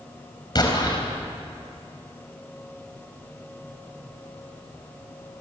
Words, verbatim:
(no speech)